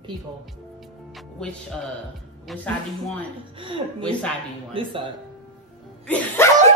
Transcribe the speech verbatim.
People, which uh, which side do you want? Which side do you want? This side.